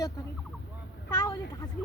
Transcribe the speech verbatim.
তাহলে